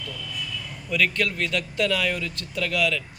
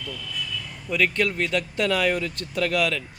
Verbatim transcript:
ഒരിക്കൽ വിദഗ്ധനായ ഒരു ചിത്രകാരൻ